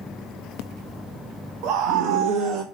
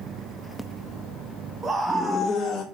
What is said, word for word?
(no speech)